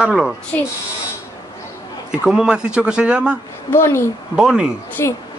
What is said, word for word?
Carlos. Sí. ¿Y cómo me has dicho que se llama? Bonnie. Bonnie. Sí.